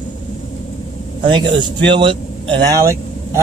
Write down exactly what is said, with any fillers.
I think it was Philip and Alec.